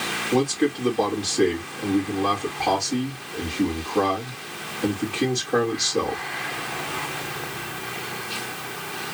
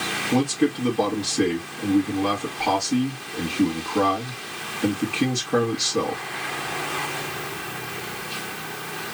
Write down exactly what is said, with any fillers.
Let's get to the bottom safe, and we can laugh at Posse and hue and cry, and at the King's Crown itself.